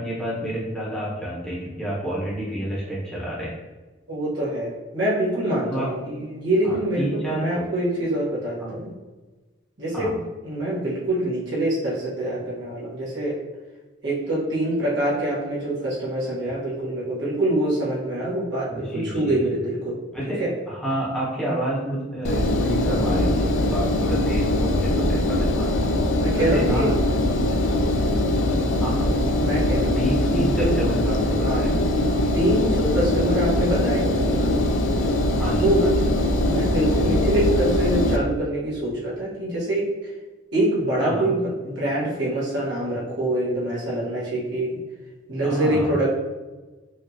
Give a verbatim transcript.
ये बात मेरे ख़्याल आप जानते हैं क्योंकि आप ऑलरेडी रियल एस्टेट चला रहे हैं। वो तो है। मैं बिल्कुल तो मानता हूँ। आपकी ये हाँ, लेकिन मेरे को तो मैं तीन चार आपको एक चीज़ और बता हाँ, देता हूँ। जैसे हाँ, मैं बिल्कुल निचले स्तर से तैयार करने वाला हूँ। जैसे एक तो तीन प्रकार के आपने जो कस्टमर समझाया बिल्कुल मेरे को बिल्कुल वो समझ में आया, वो बात बिल्कुल जी, छू गई जी। मेरे दिल को, वैसे ठीक है? हाँ, आपकी आवाज़ मुझ अ, थोड़ी कम आ रही थी, तो आप थोड़ा तेज़ बोलते तो बेहतर रहता। मैं कह रहा वैसे हूँ कि आप हाँ, हाँ, मैं कह रहा हूँ तीन तीन कस्टमर आपने हाँ, बताए। तीन जो कस्टमर आपने बताए, हाँ वो जी, मैं बिल्कुल निचले स्तर से चालू करने की सोच रहा था कि जैसे एक एक बड़ा हाँ, कोई हाँ। ब ब्रांड फ़ेमस सा नाम रखो, एकदम ऐसा लगना चाहिए कि हाँ, हाँ, लग्ज़री हाँ। प्रोडक्ट